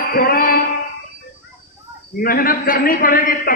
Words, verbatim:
थोड़ा मेहनत करनी पड़ेगी।